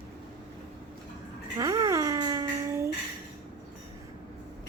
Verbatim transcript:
Hi.